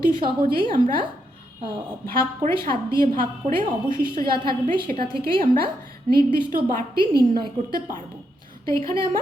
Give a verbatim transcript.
অতি সহজেই আমরা ভাগ করে সাত দিয়ে ভাগ করে অবশিষ্ট যা থাকবে সেটা থেকেই আমরা নির্দিষ্ট বারটি নির্ণয় করতে পারবো। তো এখানে আমার